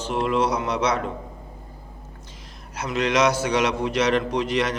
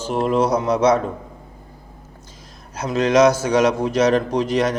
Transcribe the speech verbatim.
Rasuluh amma ba'du. Alhamdulillah, segala puja dan puji hanya